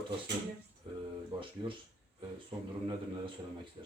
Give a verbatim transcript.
Atası e, başlıyor. E, son durum nedir, neler söylemek istersin?